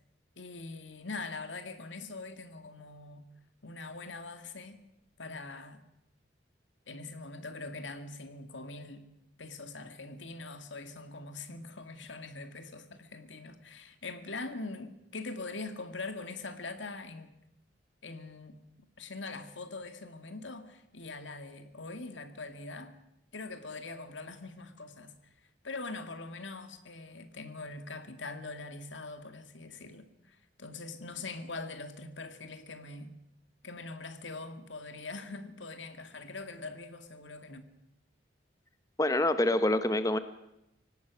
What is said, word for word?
Y nada, la verdad que con eso hoy tengo como una buena base para, en ese momento creo que eran cinco mil pesos argentinos, hoy son como cinco millones de pesos argentinos. En plan, ¿qué te podrías comprar con esa plata en, en- yendo a la foto de ese momento y a la de hoy, la actualidad? Creo que podría comprar las mismas cosas. Pero bueno, por lo menos eh, tengo el capital dolarizado, por así decirlo. Entonces, no sé en cuál de los tres perfiles que me, que me nombraste vos podría, podría encajar. Creo que el de riesgo seguro que no. Bueno, no, pero por lo que me